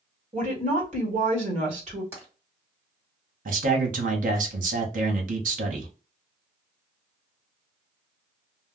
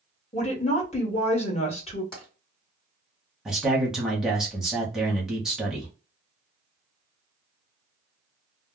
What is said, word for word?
Would it not be wise in us to I staggered to my desk and sat there in a deep study.